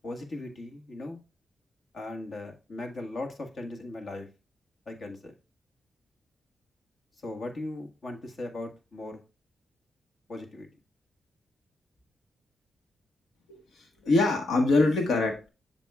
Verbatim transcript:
positivity, you know, and uh, make the lots of changes in my life, I can say. So what do you want to say about more positivity? Yeah, absolutely correct.